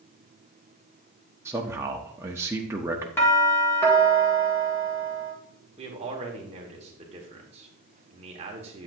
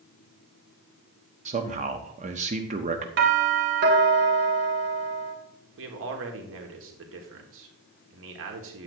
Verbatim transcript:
Somehow, I seem to recognize. We have already noticed the difference in the attitude